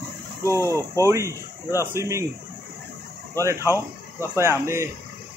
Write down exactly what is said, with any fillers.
को पौडी एउटा स्विमिङ गर्ने ठाउँ जसलाई हामीले